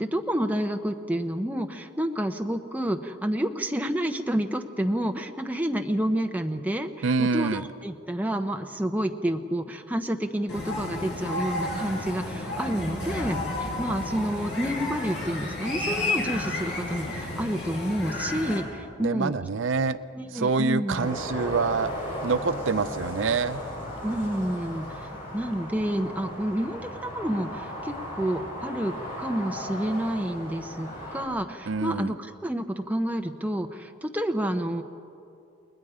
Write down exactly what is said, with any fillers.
で、どこの大学っていうのも、なんかすごく、あの、よく知らない人にとっても、なんか変な色眼鏡で、うもう東大ってーん。言ったら、まあ、すごいっていう、こう、反射的に言葉が出ちゃうような感じがあるので、まあ、そのネームバリューっていうんですかね、そういうのを重視する方もあると思うし、ね、まもだね、うね、そういううん。慣習は残ってますよね。うーん。なので、あ、この日本的なものも結構あるかもしれないんですが、うーまあ、あの、ん。海外のこと考えると、例えばあの